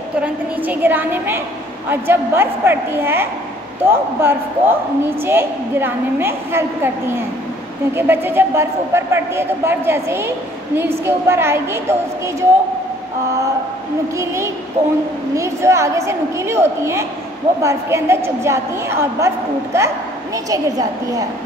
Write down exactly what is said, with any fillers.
तुरंत नीचे गिराने में, और जब बर्फ़ पड़ती है तो बर्फ़ को नीचे गिराने में हेल्प करती हैं। क्योंकि बच्चे जब बर्फ़ ऊपर पड़ती है तो बर्फ़ जैसे ही लीव्स के ऊपर आएगी तो उसकी जो नुकीली कोन लीव्स जो आगे से नुकीली होती हैं वो बर्फ़ के अंदर चुभ जाती हैं और बर्फ़ टूटकर नीचे गिर जाती है।